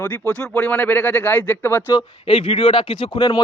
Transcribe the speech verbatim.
নদী প্রচুর পরিমাণে বেড়ে গেছে গাইস, দেখতে পাচ্ছ এই ভিডিওটা কিছুক্ষণের মধ্যে